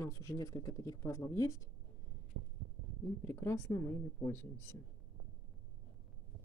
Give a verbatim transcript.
У нас уже несколько таких пазлов есть. И прекрасно мы ими пользуемся.